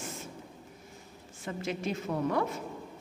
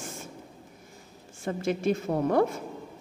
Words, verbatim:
subjective form of